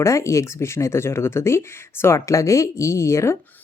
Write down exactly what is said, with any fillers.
కూడా ఈ ఎగ్జిబిషన్ అయితే జరుగుతుంది. సో అట్లాగే ఈ ఇయర్